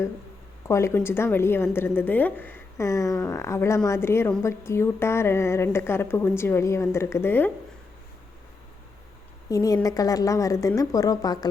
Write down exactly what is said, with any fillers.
கோழி குஞ்சு தான் வெளியே வந்திருந்தது. அவளை மாதிரியே ரொம்ப க்யூட்டாக ரெண்டு கருப்பு குஞ்சு வெளியே வந்திருக்குது. இனி என்ன கலர்லாம் வருதுன்னு பொறவை பார்க்கலாம்.